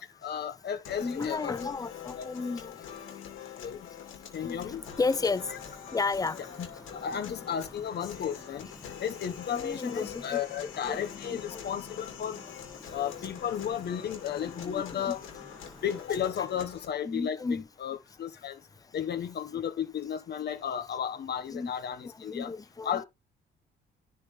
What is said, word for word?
Uh, a- as you have mentioned, uh, hello, can you hear me? Yes, yes. Yeah, yeah. Yeah, I- I'm just asking a one question. Is information is uh, directly responsible for uh, people who are building, uh, like who are the big pillars of the society, like big uh, businessmen? Like when we conclude a big businessman like uh, our Ambani's and Adani's India, are